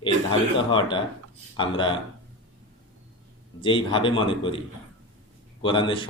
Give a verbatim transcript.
এই ধাবিত হওয়াটা আমরা যেইভাবে মনে করি কোরআনের